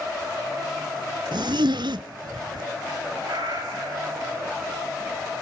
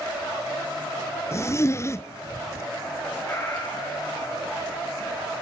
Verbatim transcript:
(no speech)